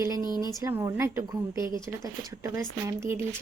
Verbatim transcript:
তেলে নিয়ে নিয়েছিলাম। ওর না একটু ঘুম পেয়ে গেছিলো, তো একটা ছোট্ট করে স্ন্যাপ দিয়ে দিয়েছি।